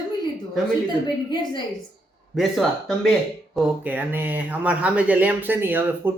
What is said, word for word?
જમી લીધું જમી લીધું બેન ઘેર જઈશ બેસવા તમે બે ઓકે અને અમાર સામે જે લેમ્પ છે ને હવે ફૂટ